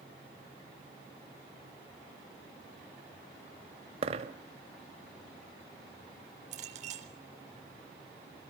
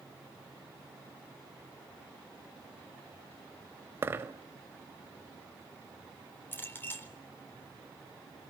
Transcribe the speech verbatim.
(no speech)